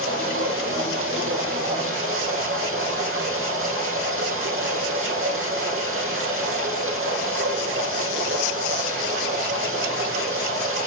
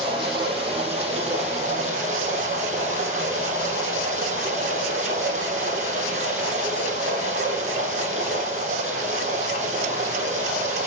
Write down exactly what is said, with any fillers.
(no speech)